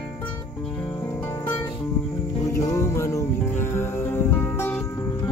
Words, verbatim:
Ojo manumika